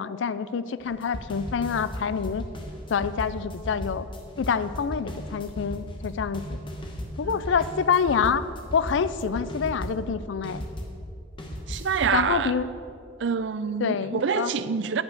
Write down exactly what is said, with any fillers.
网站，你可以去看它的评分啊、排名，找一家就是比较有意大利风味的一个餐厅，就这样子。不过说到西班牙，我很喜欢西班牙这个地方哎。西班牙，然后比如，嗯，对，我不太清，你觉得